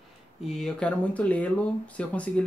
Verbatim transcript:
E eu quero muito lê-lo. Se eu conseguir